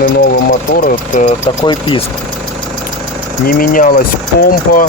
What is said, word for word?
Новый мотор, вот такой писк. Не менялась помпа,